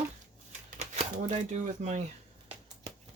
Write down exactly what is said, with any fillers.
what would I do with my